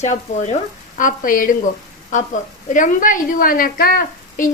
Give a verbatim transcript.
போறோம். அப்ப எடுங்கோ. அப்போ ரொம்ப இதுவானாக்கா